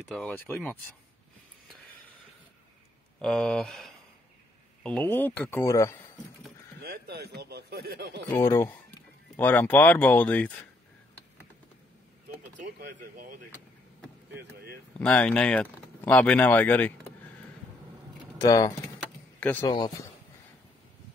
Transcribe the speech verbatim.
Digitālais klimats. Uh, lūka, kura, kuru varam pārbaudīt. To pa cūku vajadzēja baudīt. Tiez vai iet? Nē, viņi neiet. Labi, nevajag arī. Tā, kas vēl labs?